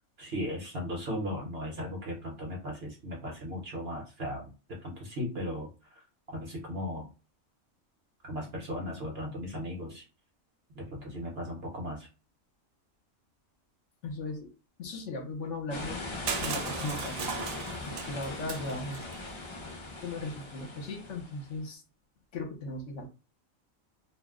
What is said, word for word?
Sí, estando solo no es algo que de pronto me pase, me pase mucho más. O sea, de pronto sí, pero cuando estoy como con más personas o de pronto mis amigos, de pronto sí me pasa un poco más. Eso es, eso sería muy bueno hablarlo en la próxima ocasión. Porque la verdad ya se me resultó una cosita, entonces creo que tenemos que ir.